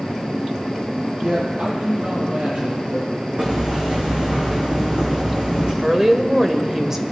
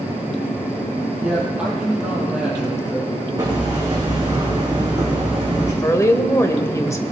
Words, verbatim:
Yeah, I cannot imagine. Early in the morning, he was